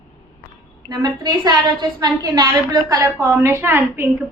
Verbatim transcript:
number three sorry వచ్చేసి మనకి navy blue colour combination and pink